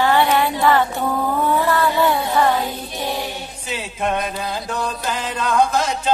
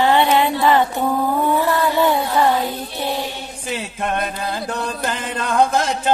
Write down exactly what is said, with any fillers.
रंदा तू लगाई के सिखर दो पैरा